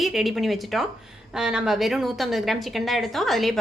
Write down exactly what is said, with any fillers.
Ready பண்ணி வச்சுட்டோம். நம்ம வெறும் நூற்றம்பது கிராம் சிக்கன் தான் எடுத்தோம். அதிலே